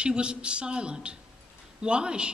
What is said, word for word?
She was silent. Why?